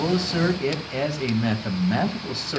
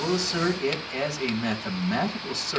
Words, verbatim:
circuit as a mathematical circuit